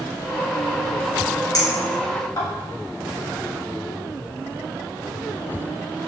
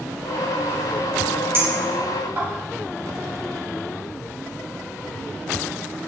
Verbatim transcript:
(no speech)